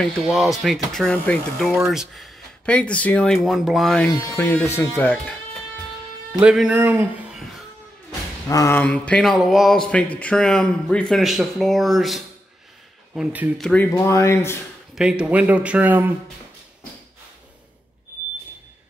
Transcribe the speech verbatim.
Paint the walls, paint the trim, paint the doors, paint the ceiling, one blind, clean and disinfect. Living room, um, paint all the walls, paint the trim, refinish the floors. One, two, three blinds, paint the window trim.